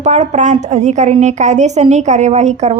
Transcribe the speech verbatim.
ઓલપાડ પ્રાંત અધિકારીને કાયદેસરની કાર્યવાહી કરવા